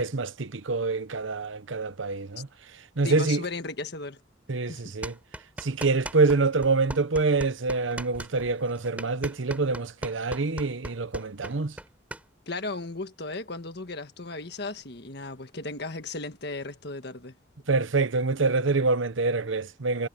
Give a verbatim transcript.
es más típico en cada, en cada país, ¿no? No sí, sé si... súper enriquecedor. Sí, sí, sí. Si quieres, pues en otro momento, pues eh, a mí me gustaría conocer más de Chile, podemos quedar y, y lo comentamos. Claro, un gusto, ¿eh? Cuando tú quieras, tú me avisas y, y nada, pues que tengas excelente resto de tarde. Perfecto, muchas gracias igualmente, Heracles. Venga.